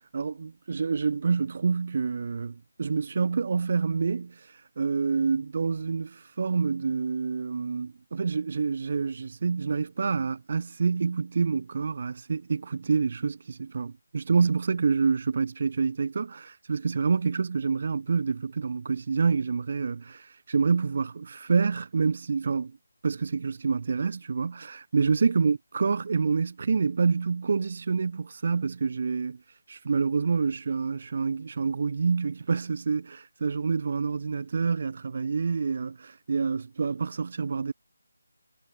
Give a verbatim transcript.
Alors, je, je- moi, je trouve que je me suis un peu enfermé euh, dans une forme de... En fait, je, je, je, je sais- je n'arrive pas à assez écouter mon corps, à assez écouter les choses qui... se- Enfin, justement, c'est pour ça que je, je parlais de spiritualité avec toi. C'est parce que c'est vraiment quelque chose que j'aimerais un peu développer dans mon quotidien et que j'aimerais euh, que j'aimerais pouvoir faire, même si... Enfin, parce que c'est quelque chose qui m'intéresse, tu vois. Mais je sais que mon corps et mon esprit n'est pas du tout conditionné pour ça parce que j'ai... Je, suis- malheureusement, je suis un, je suis un, je suis un gros geek qui passe ses- sa journée devant un ordinateur et à travailler et, à- et à, à part sortir boire des...